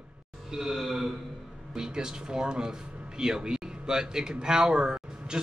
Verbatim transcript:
the weakest form of P O E, but it can power just